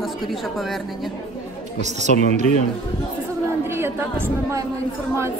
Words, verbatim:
на скоріше повернення. Стосовно Андрія? Стосовно Андрія також ми маємо інформацію.